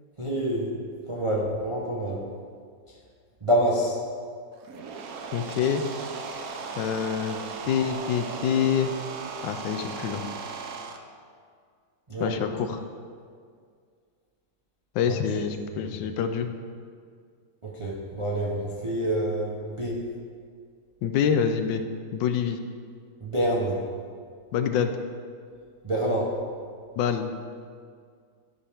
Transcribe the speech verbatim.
Oui, pas mal, vraiment pas mal. Damas. Ok. Euh, T, T, T. Ah, ça y est, j'ai plus là. Là, je suis à Ouais. court. Ça y est, c'est, j'ai Ok. j'ai perdu. Ok. Bon, allez, on fait euh, B. B, vas-y, B. Bolivie. Berne. Bagdad. Berlin. Bâle.